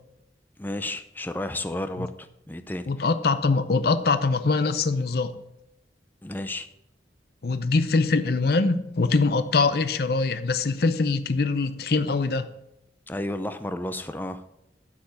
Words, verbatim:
ماشي، شرايح صغيرة برضو. ايه تاني؟ وتقطع طم... وتقطع طماطمايه نفس النظام. ماشي. وتجيب فلفل الوان وتيجي مقطعه ايه شرايح، بس الفلفل الكبير التخين قوي ده. ايوه، الاحمر والاصفر، اه.